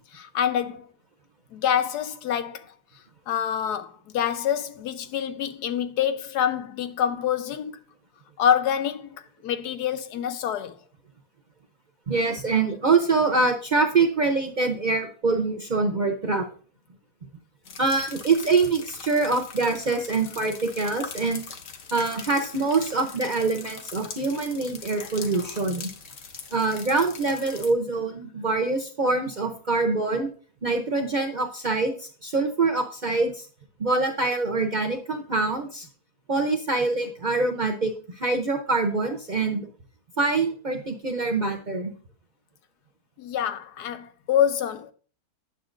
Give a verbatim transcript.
and uh, gases like uh, gases which will be emitted from decomposing organic materials in a soil. Yes, and also uh, traffic-related air pollution or trap. Um, it's a mixture of gases and particles and uh, has most of the elements of human-made air pollution. Uh, ground level ozone, various forms of carbon, nitrogen oxides, sulfur oxides, volatile organic compounds, polycyclic aromatic hydrocarbons, and fine particular matter. Yeah, uh, ozone.